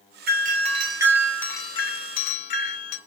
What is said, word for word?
(no speech)